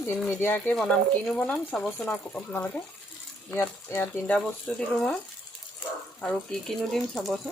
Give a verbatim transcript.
ডিম নিদিয়াকৈ বনাম, কিনো বনাম চাবচোন আপোনালোকে। ইয়াত ইয়াত তিনিটা বস্তু দিলোঁ মই, আৰু কি কিনো দিম চাবচোন।